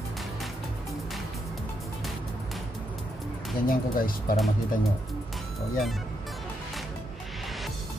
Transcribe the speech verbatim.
Ganyan ko guys para makita nyo. So yan.